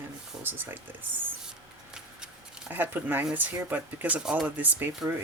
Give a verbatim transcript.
and it closes like this. I had put magnets here, but because of all of this paper,